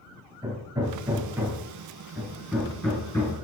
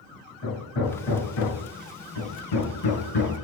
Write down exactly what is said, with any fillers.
(no speech)